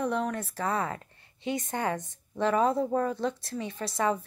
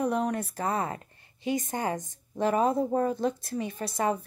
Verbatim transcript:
alone is God. He says, "Let all the world look to me for salvation."